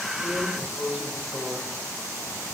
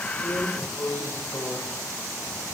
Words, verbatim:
Three, four, four.